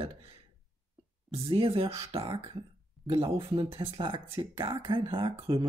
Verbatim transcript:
sehr, sehr stark gelaufenen Tesla-Aktie gar kein Haar krümmen.